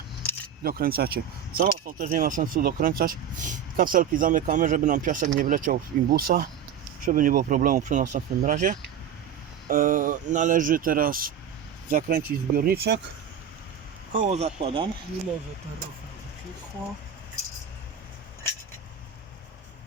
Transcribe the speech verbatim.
dokręcacie. Za mocno też nie ma sensu dokręcać. Kapselki zamykamy, żeby nam piasek nie wleciał w imbusa, żeby nie było problemu przy następnym razie. E, należy teraz zakręcić zbiorniczek. Koło zakładam. Mimo że to trochę ucichło.